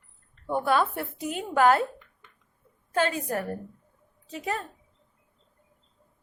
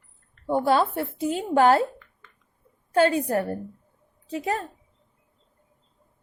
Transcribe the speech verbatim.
होगा fifteen by thirty seven, ठीक है।